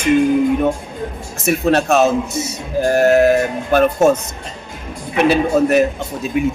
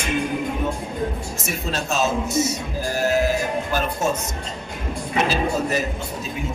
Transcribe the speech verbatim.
to, you know, cell phone accounts, um, but of course, dependent on the affordability.